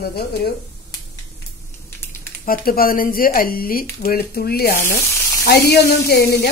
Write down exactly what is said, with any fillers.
ഒരു പത്ത് പതിനഞ്ച് അല്ലി വെളുത്തുള്ളിയാണ്. അരിയൊന്നും ചെയ്യുന്നില്ല,